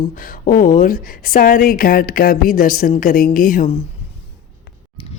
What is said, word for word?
और सारे घाट का भी दर्शन करेंगे हम।